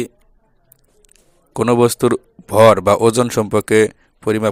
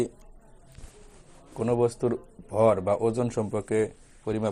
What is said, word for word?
কোনো বস্তুর ভর বা ওজন সম্পর্কে পরিমাপ